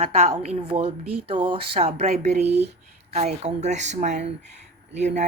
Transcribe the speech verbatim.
taong involved dito sa bribery kay Congressman Leonardo